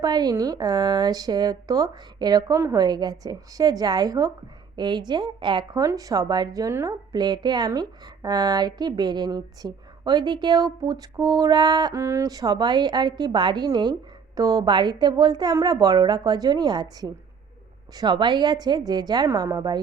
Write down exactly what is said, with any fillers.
পারিনি সে তো এরকম হয়ে গেছে। সে যাই হোক, এই যে এখন সবার জন্য প্লেটে আমি আর কি বেড়ে নিচ্ছি। ওইদিকেও পুচকুরা সবাই আর কি বাড়ি নেই, তো বাড়িতে বলতে আমরা বড়রা কজনই আছি, সবাই গেছে যে যার মামা বাড়ি।